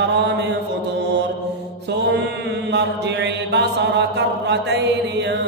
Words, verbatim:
من فطور ثم ارجع البصر كرتين